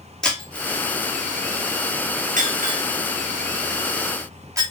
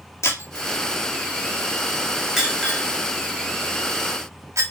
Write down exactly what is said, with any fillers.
(no speech)